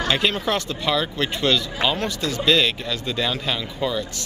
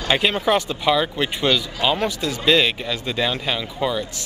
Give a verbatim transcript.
I came across the park, which was almost as big as the downtown courts.